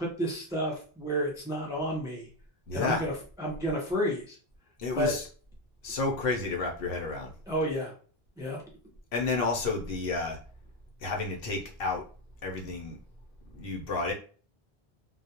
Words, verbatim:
put this stuff where it's not on me. Yeah. I'm gonna I'm gonna freeze. It but, was so crazy to wrap your head around. Oh yeah, yeah. And then also the uh, having to take out everything you brought it.